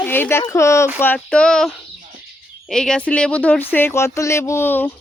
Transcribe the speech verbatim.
এই দেখো কত, এই গাছে লেবু ধরছে, কত লেবু।